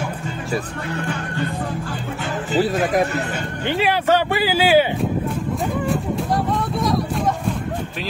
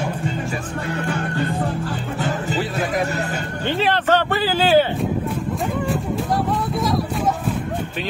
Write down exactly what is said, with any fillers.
Будет такая... Меня забыли! Ты не